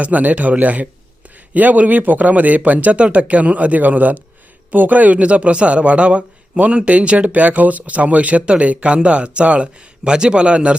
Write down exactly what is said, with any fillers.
शासनाने ठरवले आहे। यापूर्वी पोखरामध्ये पंच्याहत्तर टक्क्यांहून अधिक अनुदान। पोखरा योजनेचा प्रसार वाढावा म्हणून टेन शेड, पॅक हाऊस, सामूहिक शेततळे, कांदा, चाळ, भाजीपाला, नर्सरी